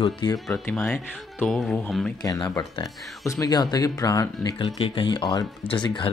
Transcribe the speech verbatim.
होती है प्रतिमाएं, तो वो हमें कहना पड़ता है। उसमें क्या होता है कि प्राण निकल के कहीं और, जैसे घर